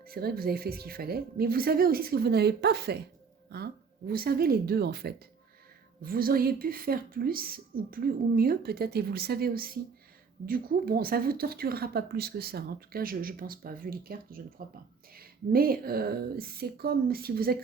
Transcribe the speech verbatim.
c'est vrai que vous avez fait ce qu'il fallait, mais vous savez aussi ce que vous n'avez pas fait. Hein? Vous savez les deux en fait. Vous auriez pu faire plus ou plus ou mieux peut-être, et vous le savez aussi. Du coup, bon, ça ne vous torturera pas plus que ça. En tout cas, je ne pense pas. Vu les cartes, je ne crois pas. Mais euh, c'est comme si vous accusez